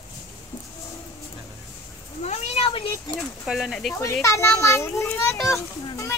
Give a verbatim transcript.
Mami nak beli. Kalau nak dekor-dekor tanaman bunga tu.